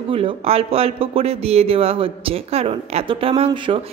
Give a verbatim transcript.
গুলো অল্প অল্প করে দিয়ে দেওয়া হচ্ছে, কারণ এতটা মাংস